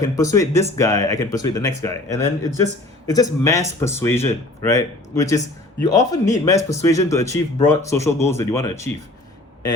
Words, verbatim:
can persuade this guy, I can persuade the next guy. And then it's just it's just mass persuasion, right? Which is, you often need mass persuasion to achieve broad social goals that you want to achieve.